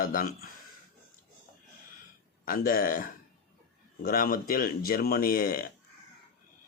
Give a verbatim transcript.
தான். அந்த கிராமத்தில் ஜெர்மனிய